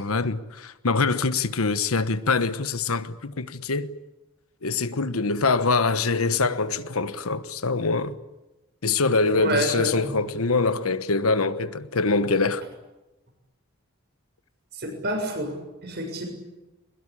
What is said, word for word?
Van. Mais après, le truc, c'est que s'il y a des pannes et tout, ça, c'est un peu plus compliqué. Et c'est cool de ne pas avoir à gérer ça quand tu prends le train, tout ça, au moins. T'es sûr d'arriver à Ouais, destination tranquillement, alors qu'avec les vannes, en vrai, t'as tellement de galères. c'est pas faux, effectivement.